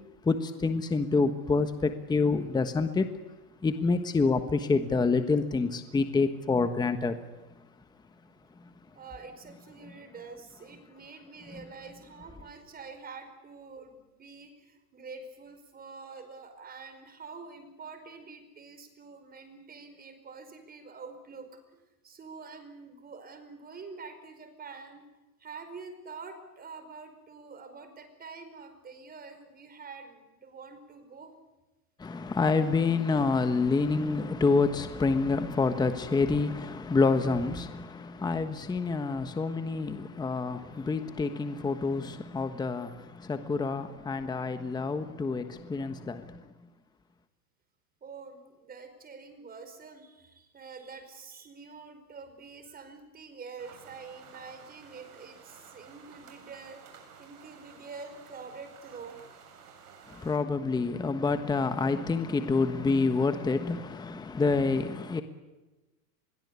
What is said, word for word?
puts things into perspective, doesn't it? It makes you appreciate the little things we take for granted. Uh, it absolutely does. It made me realize how much I had to be grateful for the and how important it is to maintain a positive outlook. So I'm go I'm going back to Japan. Have you thought about to about the time of the year we had want to go? I've been uh, leaning towards spring for the cherry blossoms. I've seen uh, so many uh, breathtaking photos of the sakura, and I'd love to experience that. Oh, the cherry blossom. Uh, that's new to be something else. I imagine it. It's incredible, incredible crowded through. Probably, uh, but uh, I think it would be worth it. The